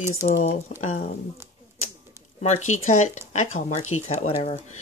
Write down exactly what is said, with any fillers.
These little um, marquee cut. I call marquee cut, whatever.